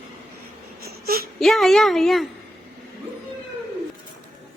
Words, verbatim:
Yeah, yeah, yeah.